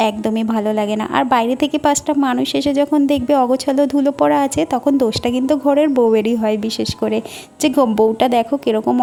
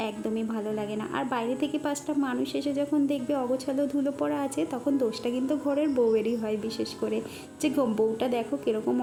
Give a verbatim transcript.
একদমই ভালো লাগে না। আর বাইরে থেকে পাঁচটা মানুষ এসে যখন দেখবে অগোছালো ধুলো পড়া আছে, তখন দোষটা কিন্তু ঘরের বউয়েরই হয়, বিশেষ করে যে বউটা দেখো কীরকম